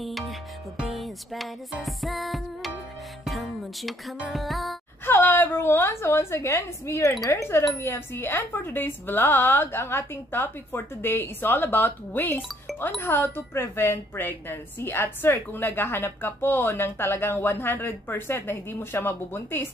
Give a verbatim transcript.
We'll be as bright as the sun. Come won't you come along. Hello everyone! So once again, it's me, your nurse, Adam E F C, and for today's vlog, ang ating topic for today is all about ways on how to prevent pregnancy. At sir, kung naghahanap ka po ng talagang one hundred percent na hindi mo siya mabubuntis,